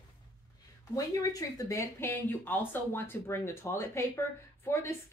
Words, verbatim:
When you retrieve the bedpan, you also want to bring the toilet paper. For this